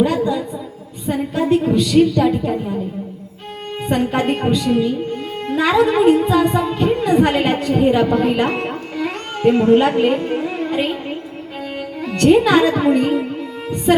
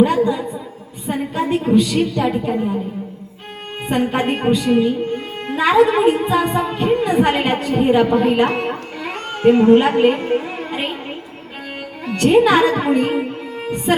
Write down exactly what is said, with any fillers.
सनकादिक ऋषी त्या ठिकाणी आले. सनकादिक ऋषींनी नारद मुनींचा असा खिन्न झालेला चेहरा पाहिला. ते म्हणू लागले, अरे जे नारद मुनी